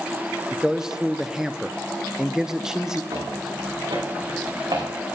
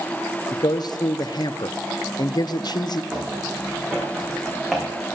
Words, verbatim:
It goes through the hamper and gives it cheesy.